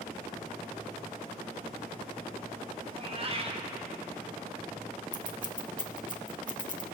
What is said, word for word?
(no speech)